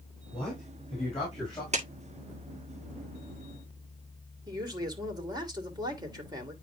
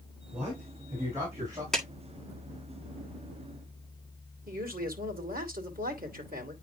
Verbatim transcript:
What? Have you dropped your shot? He usually is one of the last of the flycatcher family.